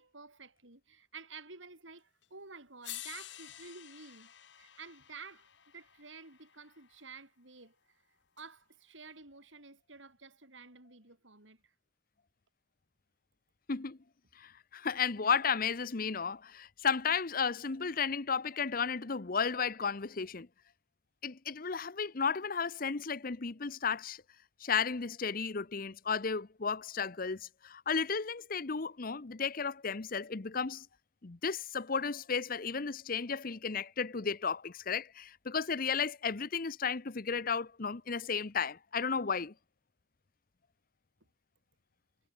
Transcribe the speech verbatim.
perfectly, and everyone is like, oh my god, that's literally me. And that the trend becomes a giant wave of shared emotion instead of just a random video format. And what amazes me, no, sometimes a simple trending topic can turn into the worldwide conversation. It, it will have it not even have a sense like when people start sh- sharing their steady routines or their work struggles or little things they do, no, they take care of themselves. It becomes this supportive space where even the stranger feel connected to their topics, correct? Because they realize everything is trying to figure it out, no, in the same time. I don't know why.